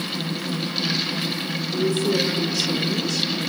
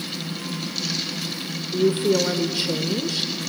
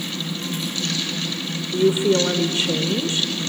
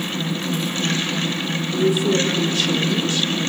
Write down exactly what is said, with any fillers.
Do you feel any change?